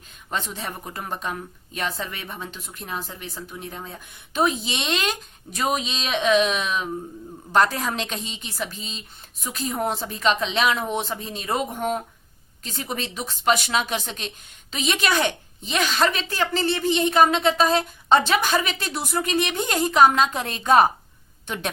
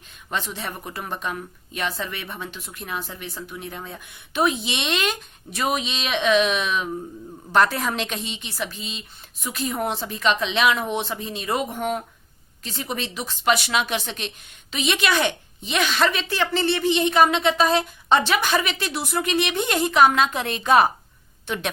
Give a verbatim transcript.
वसुधैव कुटुंबकम, या सर्वे भवन्तु सुखिनः सर्वे सन्तु निरामया। तो ये जो ये आ, बातें हमने कही कि सभी सुखी हों, सभी का कल्याण हो, सभी निरोग हों, किसी को भी दुख स्पर्श ना कर सके, तो ये क्या है? ये हर व्यक्ति अपने लिए भी यही कामना करता है, और जब हर व्यक्ति दूसरों के लिए भी यही कामना करेगा तो